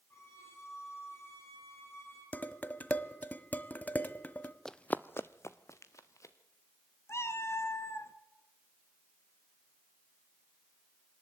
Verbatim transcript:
(no speech)